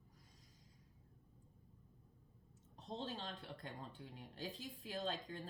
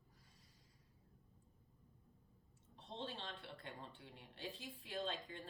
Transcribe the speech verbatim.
Holding on to, okay, won't do it. If you feel like you're in